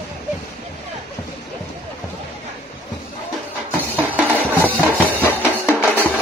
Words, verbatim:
(no speech)